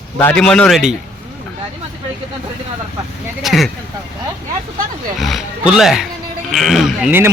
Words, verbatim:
Dari mana ready? Dari masih berikan ready kalau apa? Pulle. Ini